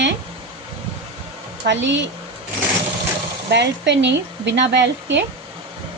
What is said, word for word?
खाली बेल्ट पे नहीं, बिना बेल्ट के